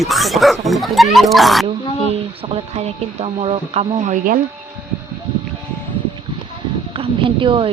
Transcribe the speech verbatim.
chocolate খাই থাকিল তো মোৰো কামো হৈ গেল কামখিনিও